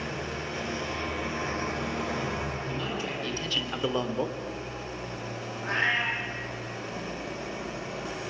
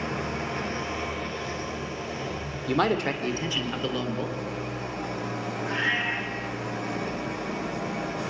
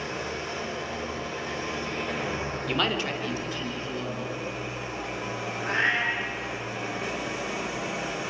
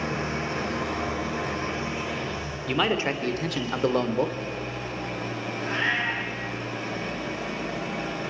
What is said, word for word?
You might attract the attention of the lone wolf.